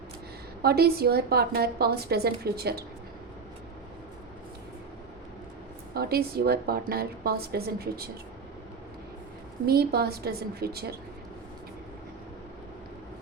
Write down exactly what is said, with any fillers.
What is your partner past, present, future? What is your partner past, present, future? Me past, present, future.